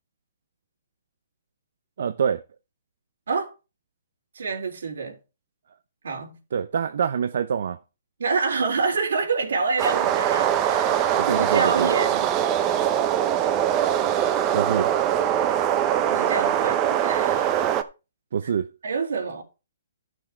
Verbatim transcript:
呃，对。哦，居然是吃的。好。对，但但还没猜中啊。好，所以我以为调味料。不是。不是。还有什么？